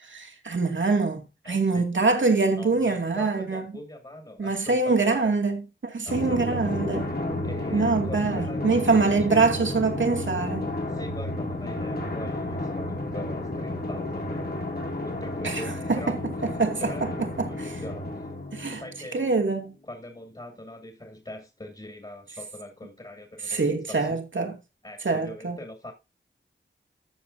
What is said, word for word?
A mano? Hai montato gli Ho albumi a montato gli mano? albumi a mano, Ma sei un assolutamente, grande, ma sei un grande. assolutamente. No, Guarda, beh, mi fa male il braccio solo a pensare. sì, guarda, non hai idea, poi sono tuttora strimpato di per così, però veramente funziona. Sai Ci che credo. quando è montato, no, devi fare il test, giri la S ciotola al contrario per vedere che Sì, zona. certo, Ecco, ovviamente certo. lo fa